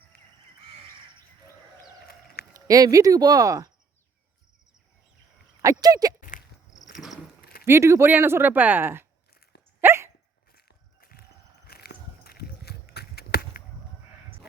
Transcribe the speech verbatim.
ஏய் வீட்டுக்கு போ. அச்சே வீட்டுக்கு போறியா என்ன சொல்கிறப்ப? ஏ